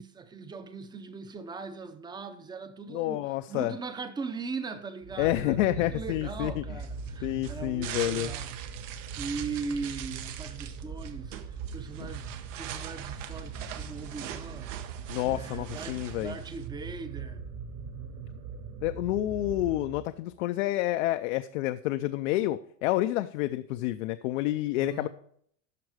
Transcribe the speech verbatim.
aqueles joguinhos tridimensionais, as naves, era tudo Nossa. muito na cartolina, tá ligado? É, sim, legal, sim. Cara. Sim, era sim, velho. Legal. E a parte dos clones, personagens, personagens históricos como Obi-Wan. Nossa, nossa, Darth, sim, velho. Darth Vader. No, no Ataque dos Clones, é, é, é, é, quer dizer, na trilogia do meio, é a origem do Darth Vader, inclusive, né? Como ele, ele acaba